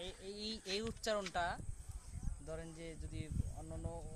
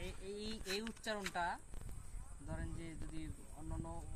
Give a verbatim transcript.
এই এই উচ্চারণটা ধরেন যে যদি অন্যান্য